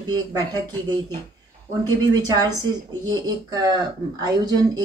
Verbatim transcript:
भी एक बैठक की गई थी, उनके भी विचार से ये एक आयोजन